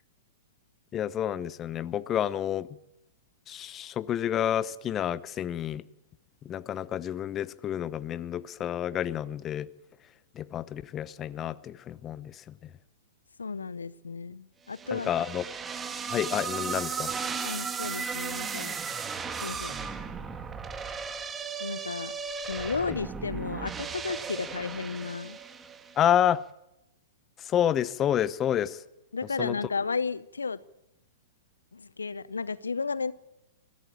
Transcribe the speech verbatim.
いや、そうなんですよね。僕はあの、食事が好きなくせになかなか自分で作るのがめんどくさがりなんで、レパートリー増やしたいなっていうふうに思うんですよね。そうなんですね。あなんか、と、あの、はい、あ、な、なんですか？あ、そうですね。なんか、その料理しても後片付けが大変な。ああー、そうです、そうです、そうです。だもうそのと、からなんかあまり手をつけら、なんか自分がめん